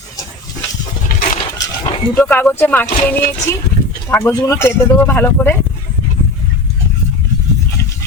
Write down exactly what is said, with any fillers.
দুটো কাগজে মাখিয়ে নিয়েছি, কাগজগুলো কেটে দেবো ভালো করে।